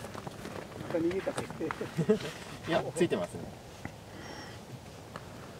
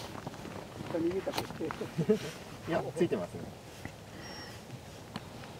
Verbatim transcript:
いや、ついてますね。